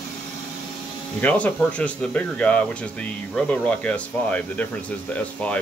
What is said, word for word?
You can also purchase the bigger guy, which is the Roborock S five. The difference is the S five